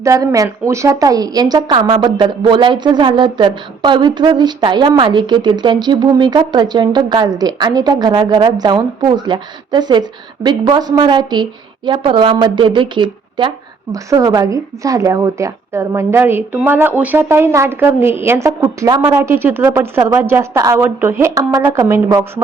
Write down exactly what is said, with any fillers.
दरम्यान उषाताई यांच्या कामाबद्दल बोलायचं झालं तर पवित्र रिश्ता या मालिकेतील त्यांची भूमिका प्रचंड गाजली आणि त्या घराघरात जाऊन पोहोचल्या. तसेच बिग बॉस मराठी या पर्वामध्ये देखील त्या सहभागी झाल्या होत्या. तर मंडळी, तुम्हाला उषाताई नाडकर्णी यांचा कुठला मराठी चित्रपट सर्वात जास्त आवडतो हे आम्हाला कमेंट बॉक्स